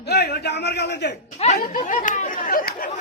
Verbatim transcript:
এই ওটা আমার গালে দে।